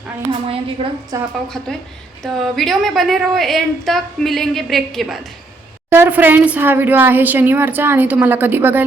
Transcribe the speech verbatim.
आणि हा मयंक इकडं चहा पाव खातोय। तो वीडियो में बने रहो एंड तक, मिलेंगे ब्रेक के बाद। तर फ्रेंड्स, हा व्हिडिओ आहे शनिवारचा आणि तुम्हाला कधी बघायला